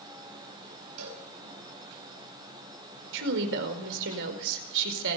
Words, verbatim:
"Truly, though, Mister Noakes," she said.